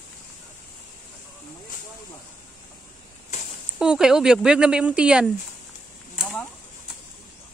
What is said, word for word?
Ô cái ô biếc biếc nó bị một tiền.